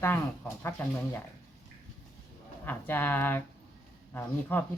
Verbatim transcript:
ตั้งของพรรคการเมืองใหญ่อาจจะมีข้อพิ